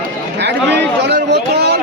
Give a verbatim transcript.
জলের বোতল